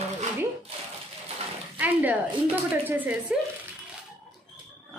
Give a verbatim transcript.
ఇది. అండ్ ఇంకొకటి వచ్చేసేసి